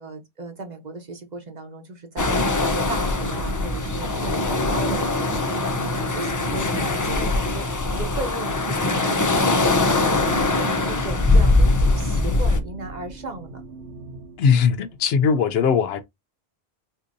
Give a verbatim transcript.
呃呃，在美国的学习过程当中，就是在美国的大学上面就会用这样的一种习惯迎难而上了呢？其实我觉得我还